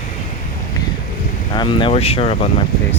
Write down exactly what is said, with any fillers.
I'm never sure about my place.